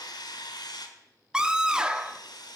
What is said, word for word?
(no speech)